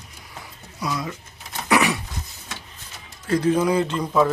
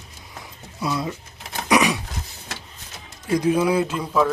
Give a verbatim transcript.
আর এই দুজনে ডিম পারবে।